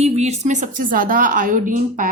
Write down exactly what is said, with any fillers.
weeds में सबसे ज़्यादा आयोडीन पाया